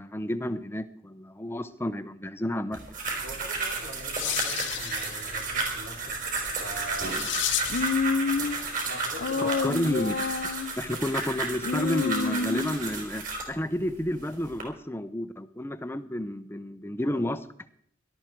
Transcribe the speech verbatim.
هنجيبها من هناك ولا هو اصلا هيبقى مجهزينها على المركب؟ فكرني احنا كنا كنا بنستخدم غالبا ال- احنا اكيد اكيد البدله الغطس موجوده، وكنا كمان بن بن بنجيب الماسك